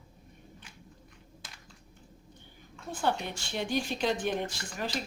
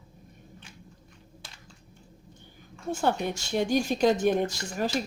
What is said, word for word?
وصافي هادشي. هادي الفكره ديالي، هادشي زعما ماشي